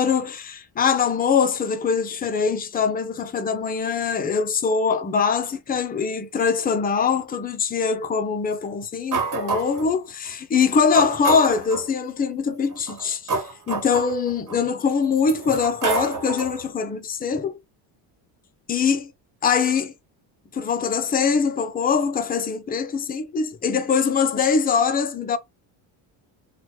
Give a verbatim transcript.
Ah, no almoço, fazer coisa diferente, tá? Mas no café da manhã eu sou básica e tradicional. Todo dia eu como meu pãozinho com ovo. E quando eu acordo, assim, eu não tenho muito apetite. Então, eu não como muito quando eu acordo, porque eu geralmente acordo muito cedo. E aí, por volta das seis, um pão com ovo, um cafezinho preto, simples. E depois, umas dez horas, me dá